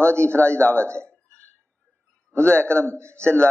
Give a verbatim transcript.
बहुत ही इफरादी दावत है। हुज़ूर अकरम सल्लल्लाहु